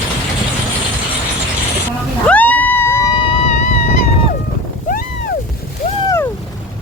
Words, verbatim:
(no speech)